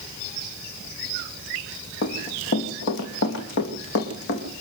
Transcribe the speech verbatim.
(no speech)